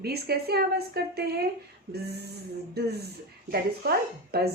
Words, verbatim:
बीज कैसे आवाज करते हैं? Bzz, bzz. That is called buzz.